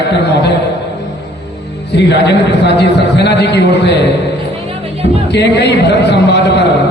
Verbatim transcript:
doctor महोदय श्री राजेंद्र प्रसाद जी सक्सेना जी की ओर से केकई भरत संवाद पर